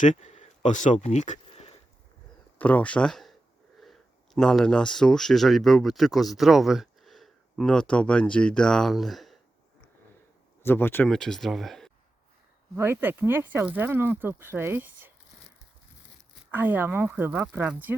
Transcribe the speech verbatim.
jeszcze osobnik. Proszę. No ale na susz, jeżeli byłby tylko zdrowy, no to będzie idealny. Zobaczymy, czy zdrowy. Wojtek nie chciał ze mną tu przyjść, a ja mam chyba prawdziwy